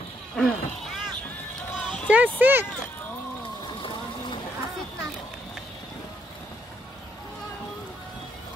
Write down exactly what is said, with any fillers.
Just sit.